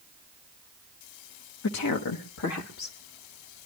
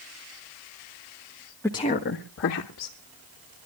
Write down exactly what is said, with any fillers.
For terror, perhaps.